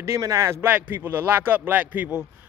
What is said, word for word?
demonize black people, to lock up black people